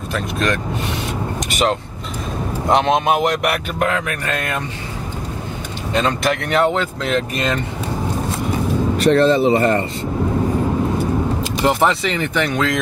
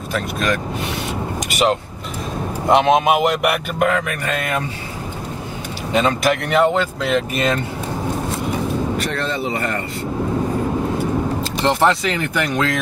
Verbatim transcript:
Everything's good. So I'm on my way back to Birmingham, and I'm taking y'all with me again. Check out that little house. So if I see anything weird,